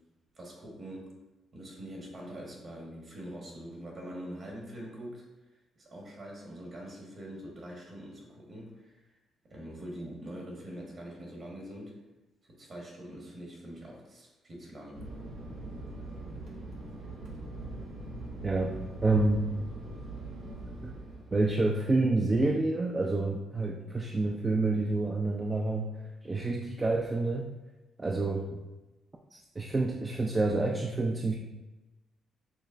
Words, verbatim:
was gucken. Und das finde ich entspannter, als beim Film rauszusuchen. Weil wenn man nur einen halben Film guckt, ist auch scheiße. Und so einen ganzen Film, so drei Stunden zu gucken, ähm, obwohl die neueren Filme jetzt gar nicht mehr so lange sind, so zwei Stunden, das finde ich für mich auch viel zu lang. Ja, ähm, welche Filmserie, also halt verschiedene Filme, die so aneinander haben, ich richtig geil finde. Also ich finde, ich finde so ja, so Actionfilme ziemlich